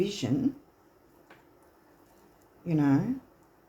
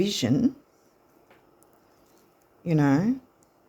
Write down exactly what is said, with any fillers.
vision, you know,